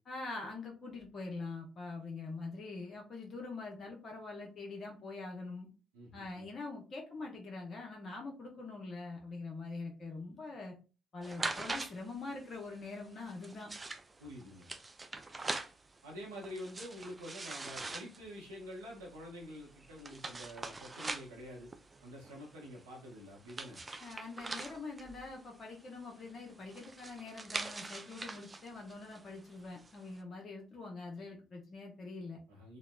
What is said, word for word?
ஆ அங்க கூட்டிட்டு போயிரலாம் அப்பா அப்படிங்கிற மாதிரி. அ கொஞ்சம் தூரமா இருந்தாலும் பரவால்ல தேடி தான் போய் ஆகணும். அ ம்ஹ்ம். ஏன்னா அவங்க கேட்க மாட்டேங்கிறாங்க. ஆனா நாம குடுக்கணும்ல அப்படிங்கிற மாரி எனக்கு ரொம்ப பல போனா சிரமமா இருக்கிற ஒரு நேரம்னா அதுதான். புரியுதுங்க. அதே மாதிரி வந்து உங்களுக்கு வந்து அந்த படிப்பு விஷயங்கள்ல அந்த குழந்தைங்கள் கிட்ட உங்களுக்கு அந்த பிரச்சனைகள் கிடையாது. அந்த சிரமத்த நீங்க பார்த்ததில்ல. அப்படிதானே? அ அந்த நேரம் என்னன்னா, இப்ப படிக்கணும் அப்படின்னா, இது படிக்கிறதுக்கான நேரம் தானே. நான் சைக்கிளோட முடிச்சுட்டேன், வந்தோனே நான் படிச்சுருவேன். அப்படிங்கிற மாரி எடுத்துருவாங்க. அதுல எனக்கு பிரச்சனையா தெரியல. ஆஹா.